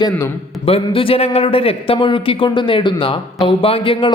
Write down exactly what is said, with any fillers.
എന്നും ബന്ധുജനങ്ങളുടെ രക്തമൊഴുക്കിക്കൊണ്ട് നേടുന്ന സൗഭാഗ്യങ്ങൾ